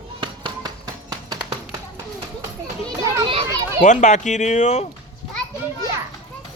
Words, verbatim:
કોણ બાકી રહ્યું?